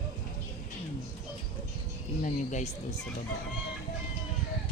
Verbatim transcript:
Hmm. Tingnan nyo guys doon sa baba.